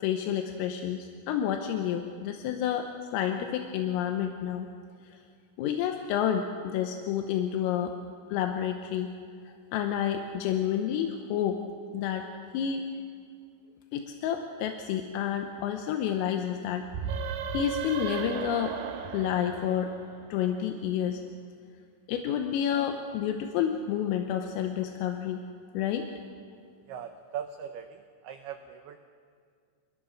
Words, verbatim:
facial expressions. I'm watching you. This is a scientific environment now. We have turned this booth into a laboratory, and I genuinely hope that he picks the Pepsi and also realizes that he's been living a lie for twenty years. It would be a beautiful moment of self discovery, right? Yeah, the tubs are ready. I have labeled